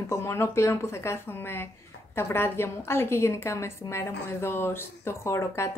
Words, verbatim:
Υπομονώ πλέον που θα κάθομαι τα βράδια μου, αλλά και γενικά μες στη μέρα μου εδώ στο χώρο κάτω